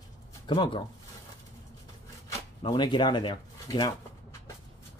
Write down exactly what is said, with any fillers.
Come on, girl. I want to get out of there. Get out.